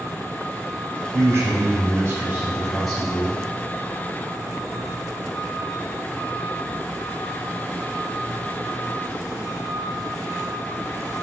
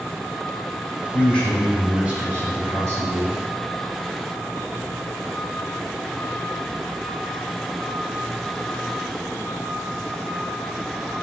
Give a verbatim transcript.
Usually the mistress of the castle would